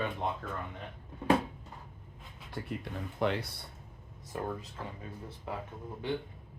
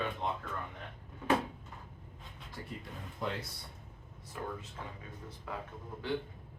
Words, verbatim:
a blocker on that to keep it in place. So we're just going to move this back a little bit.